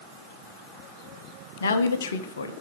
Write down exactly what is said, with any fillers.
Now we have a treat for you.